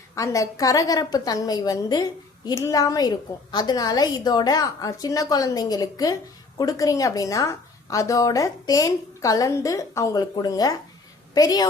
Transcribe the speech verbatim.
அந்த கரகரப்பு தன்மை வந்து இல்லாமல் இருக்கும். அதனால இதோட சின்ன குழந்தைங்களுக்கு கொடுக்குறீங்க அப்படின்னா அதோட தேன் கலந்து அவங்களுக்கு கொடுங்க. பெரிய